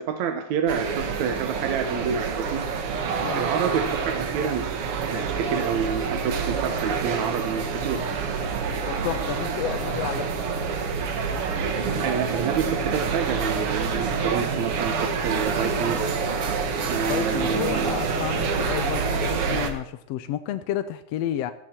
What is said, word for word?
الفترة الأخيرة شُفت كذا حاجة موجودة على الفيسبوك، العربي الفترة الأخيرة مش مش كتير أوي، يعني ما شُفتش مسلسل اتنين عربي كتير. آآ أجنبي شُفت كذا حاجة زي Game of Thrones مثلًا، شُفت Vikings آآ أنا ما شُفتوش، ممكن كده تحكي لي يع